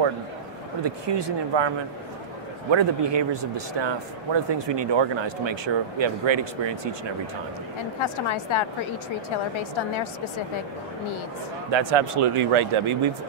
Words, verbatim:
What are the cues in the environment? What are the behaviors of the staff? What are the things we need to organize to make sure we have a great experience each and every time? And customize that for each retailer based on their specific needs. That's absolutely right, Debbie. We've